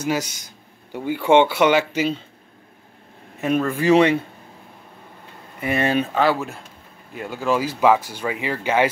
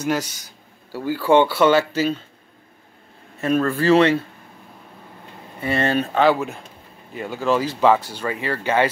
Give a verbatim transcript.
business that we call collecting and reviewing. And I would, yeah, look at all these boxes right here, guys.